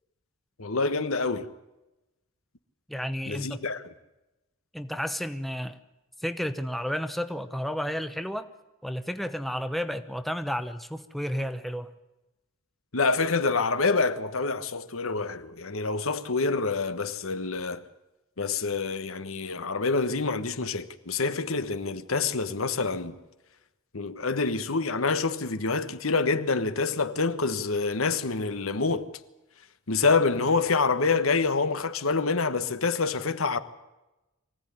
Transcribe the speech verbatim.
والله جامده قوي. يعني انت لذيذه قوي. انت حاسس ان فكره ان العربيه نفسها تبقى كهرباء هي الحلوه، ولا فكره ان العربيه بقت معتمده على السوفت وير هي الحلوه؟ لا، فكره العربيه بقت معتمده على السوفت وير هو حلو. يعني لو سوفت وير آه، بس ال بس آه، يعني عربيه بنزين ما عنديش مشاكل. بس هي فكره ان التسلاز مثلا قادر يسوق. يعني انا شفت فيديوهات كتيره جدا لتسلا بتنقذ آه، ناس من الموت بسبب ان هو في عربيه جايه هو ما خدش باله منها، بس تسلا شافتها